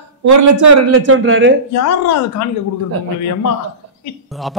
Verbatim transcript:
ஒரு லட்சம் ரெண்டு லட்சம்ன்றாரு. யாரா அதை காணிக்க கொடுக்குறது உங்களுக்கு? அம்மா